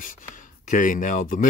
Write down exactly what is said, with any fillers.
Okay, now the